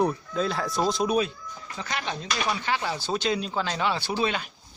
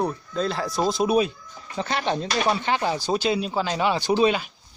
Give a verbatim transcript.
Đây là hệ số số đuôi. Nó khác ở những cái con khác là số trên, nhưng con này nó là số đuôi này.